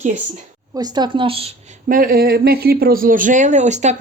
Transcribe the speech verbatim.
кисне. Ось так наш ми хліб розложили, ось так